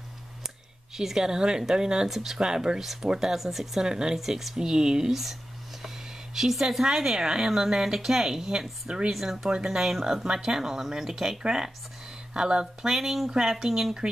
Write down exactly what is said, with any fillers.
She's got one hundred thirty-nine subscribers, four thousand six hundred ninety-six views. She says, "Hi there, I am Amanda K, hence the reason for the name of my channel, Amanda K Crafts. I love planning, crafting, and creating.